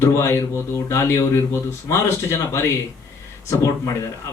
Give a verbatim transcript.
ಧ್ರುವ ಇರ್ಬೋದು, ಡಾಲಿ ಅವರು ಇರ್ಬೋದು, ಸುಮಾರಷ್ಟು ಜನ ಭಾರಿ ಸಪೋರ್ಟ್ ಮಾಡಿದ್ದಾರೆ.